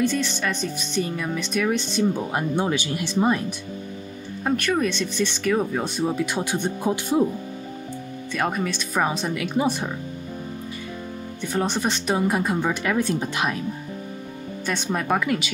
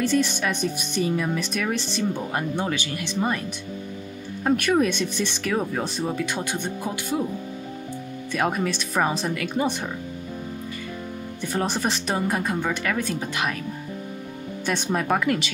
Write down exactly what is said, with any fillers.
It is as if seeing a mysterious symbol and knowledge in his mind. I'm curious if this skill of yours will be taught to the court fool. The alchemist frowns and ignores her. The philosopher's stone can convert everything but time. That's my bargaining chip.